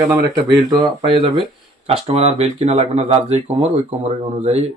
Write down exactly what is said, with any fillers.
নামের একটা বেল্টও পেয়ে যাবে। কাস্টমার আর বেল্ট কিনা লাগবে না, যার যেই কোমর ওই কোমরের অনুযায়ী